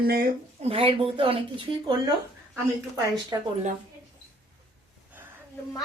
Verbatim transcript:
ভাইয়ের বউ তো অনেক কিছুই করলো, আমি একটু পায়েসটা করলাম।